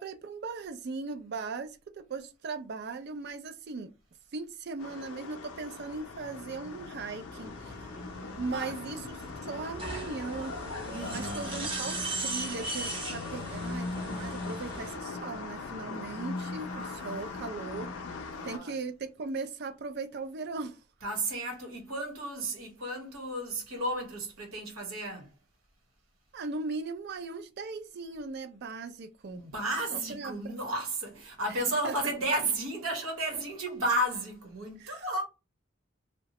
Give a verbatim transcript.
para ir para um barzinho básico depois do trabalho, mas assim, fim de semana mesmo eu tô pensando em fazer um hiking, mas isso só amanhã. Mas tô vendo qual trilha que pra pegar e tudo mais, aproveitar esse sol, né? Finalmente, o sol, o calor, tem que, tem que começar a aproveitar o verão. Tá certo. E quantos, e quantos quilômetros tu pretende fazer? Ah, no mínimo aí uns dezinho, né? Básico. Básico? Pra... Nossa! A pessoa vai fazer dezinho e deixou dezinho de básico. Muito bom!